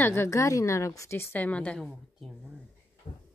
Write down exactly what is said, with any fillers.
Aga gari nara gufti istai mada.